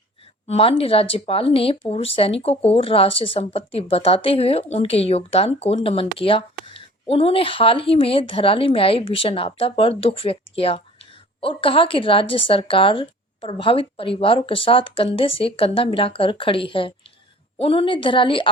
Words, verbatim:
माननीय राज्यपाल ने पूर्व सैनिकों को राष्ट्रीय संपत्ति बताते हुए उनके योगदान को नमन किया। उन्होंने हाल ही में धराली में आई भीषण आपदा पर दुख व्यक्त किया और कहा कि राज्य सरकार प्रभावित परिवारों के साथ कंधे से कंधा मिलाकर खड़ी है। उन्होंने धराली